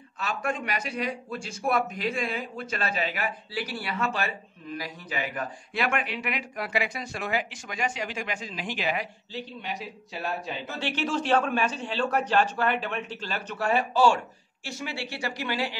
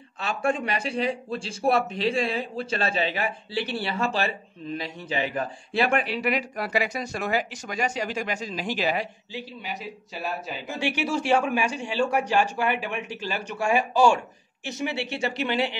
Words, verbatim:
आपका जो मैसेज है वो जिसको आप भेज रहे हैं वो चला जाएगा, लेकिन यहाँ पर नहीं जाएगा। यहाँ पर इंटरनेट कनेक्शन स्लो है, इस वजह से अभी तक मैसेज नहीं गया है, लेकिन मैसेज चला जाएगा। तो देखिए दोस्त, यहाँ पर मैसेज हेलो का जा चुका है, डबल टिक लग चुका है। और इसमें देखिए, जबकि मैंने